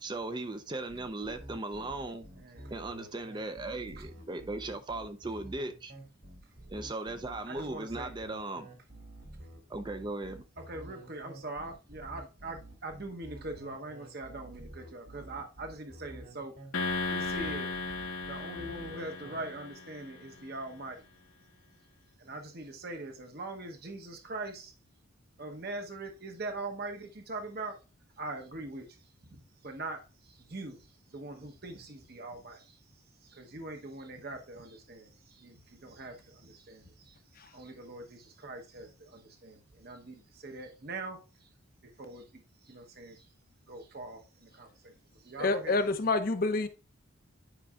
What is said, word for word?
So he was telling them to let them alone and understand that, hey, they, they shall fall into a ditch. And so that's how I move. It's not that, um, okay, go ahead. Okay, real quick, I'm sorry. I, yeah, I, I I do mean to cut you off. I ain't gonna say I don't mean to cut you off, because I, I just need to say this. So, he said, the only one who has the right understanding is the Almighty. And I just need to say this. As long as Jesus Christ of Nazareth is that Almighty that you're talking about, I agree with you. But not you, the one who thinks he's the Almighty. Because you ain't the one that got the understanding. You, you don't have the understanding. Only the Lord Jesus Christ has the understanding. And I need to say that now before we, you know what I'm saying, go far in the conversation. Elder Smart, you believe